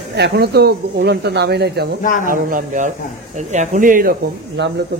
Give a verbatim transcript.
এখনো তো ওলানটা নামে নাই তেমন, আরো নামবে। আর এখনই এইরকম নামলে তো